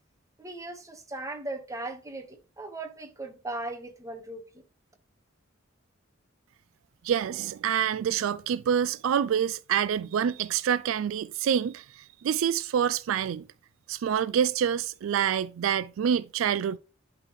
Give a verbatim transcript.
We used to stand there calculating uh, what we could buy with one rupee. Yes, and the shopkeepers always added one extra candy saying, "This is for smiling." Small gestures like that made childhood